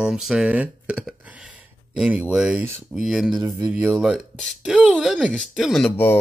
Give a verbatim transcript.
know what I'm saying? Anyways, we ended the video like, still, that nigga still in the ball.